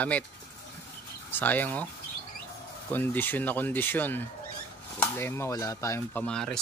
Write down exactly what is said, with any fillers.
Damit. Sayang oh. Kondisyon na kondisyon. Problema, wala tayong pamares.